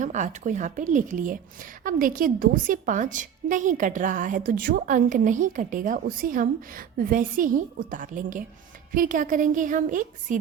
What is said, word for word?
हम आठ को यहाँ पे लिख लिए। अब देखिए दो से पाँच नहीं कट रहा है, तो जो अंक नहीं कटेगा उसे हम वैसे ही उतार लेंगे। फिर क्या करेंगे, हम एक सीधा